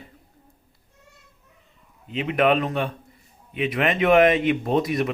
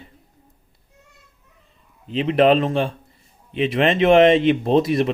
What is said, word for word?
ये भी डाल लूँगा। ये अजवाइन जो है ये बहुत ही ज़बरदस्त